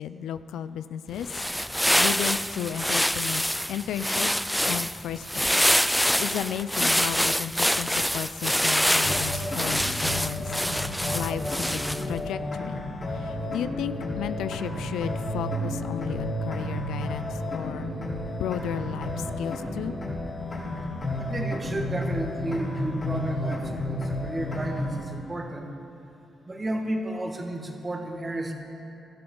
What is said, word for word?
local businesses, leading to internships and first jobs. It's amazing how businesses can support social entrepreneurs' life trajectory. Do you think mentorship should focus only on career guidance or broader life skills too? I think it should definitely include broader life skills. Career guidance is important, but young people also need support in areas